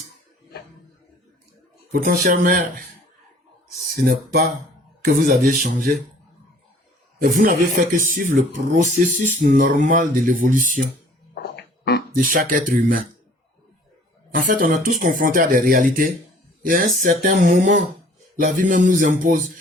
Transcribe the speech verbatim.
Pourtant, chère mère, ce n'est pas que vous aviez changé. Mais vous n'avez fait que suivre le processus normal de l'évolution de chaque être humain. En fait, on est tous confrontés à des réalités. Et à un certain moment, la vie même nous impose.